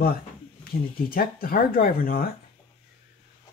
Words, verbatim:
But can it detect the hard drive or not?